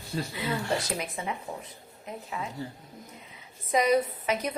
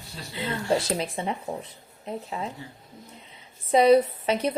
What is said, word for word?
But she makes an effort. Okay. So thank you very